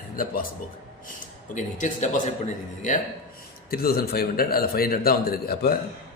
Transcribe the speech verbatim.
இதுதான் passbook. Okay, நீங்கள் sex deposit பண்ணியிருக்கீங்க த்ரீ தௌசண்ட் ஃபைவ் ஹண்ட்ரட் அதில் ஃபைவ் ஹண்ட்ரட் தான் வந்திருக்கு. அப்போ